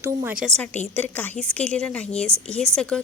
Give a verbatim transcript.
तू माझ्यासाठी तर काहीच केलेलं नाही आहेस, हे सगळं